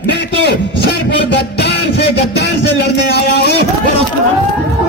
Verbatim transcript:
मैं तो सिर्फ गद्दार से गद्दार से लड़ने आया हूँ।